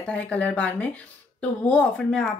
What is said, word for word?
रहता है कलर बार में, तो वो ऑफर में आप